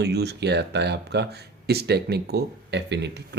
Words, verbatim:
use किया जाता है आपका इस टेक्निक को एफिनिटी